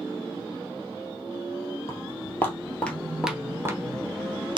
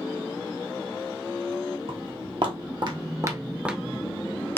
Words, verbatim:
(no speech)